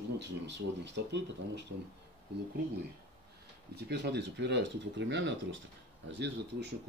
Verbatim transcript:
внутренним сводом стопы, потому что он полукруглый. И теперь смотрите, упираюсь тут в акромиальный отросток, а здесь в затылочную